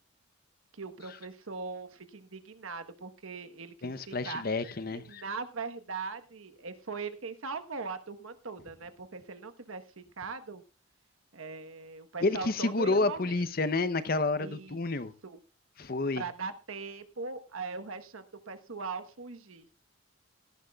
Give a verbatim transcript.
que o professor fica indignado porque ele Tem quis os ficar. flashbacks, né? Na verdade, é, foi ele quem salvou a turma toda, né? Porque se ele não tivesse ficado, é, o pessoal Ele que segurou a polícia, né? Naquela hora do túnel. Isso. Foi. Para dar tempo, é, o restante do pessoal fugir.